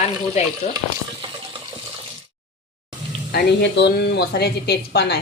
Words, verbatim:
छान होऊ द्यायचं. आणि हे दोन मसाल्याचे तेजपान आहे